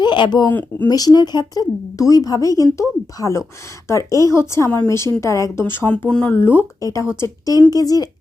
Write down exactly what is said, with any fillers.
এবং মেশিনের ক্ষেত্রে দুইভাবেই কিন্তু ভালো। তো আর এই হচ্ছে আমার মেশিনটার একদম সম্পূর্ণ লুক। এটা হচ্ছে টেন কেজির